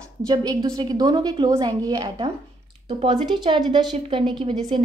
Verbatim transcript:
जब एक दूसरे के दोनों के क्लोज आएंगे ये एटम, तो पॉजिटिव चार्ज इधर शिफ्ट करने की वजह से